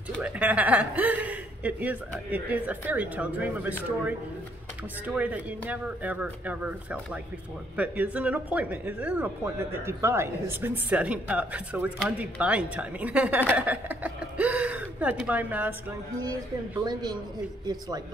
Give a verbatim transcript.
Do it. It is a, it is a fairy tale dream of a story, a story that you never, ever, ever felt like before. But isn't an appointment? Is it an appointment that Divine has been setting up? So it's on Divine timing. That Divine Masculine, he's been blending. It's like